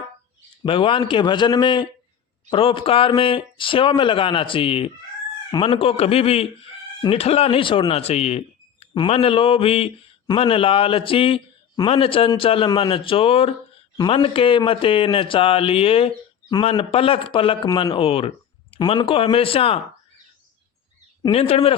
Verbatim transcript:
भगवान के भजन में, परोपकार में, सेवा में लगाना चाहिए। मन को कभी भी निठल्ला नहीं छोड़ना चाहिए। मन लोभी, मन लालची, मन चंचल, मन चोर, मन के मते न चालिए, मन पलक पलक मन और। मन को हमेशा नियंत्रण में